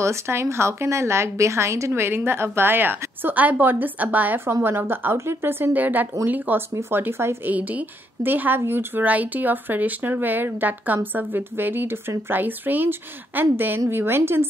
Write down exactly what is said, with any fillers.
First time, how can I lag behind in wearing the abaya? So I bought this abaya from one of the outlet present there that only cost me forty-five A D. They have huge variety of traditional wear that comes up with very different price range. And then we went inside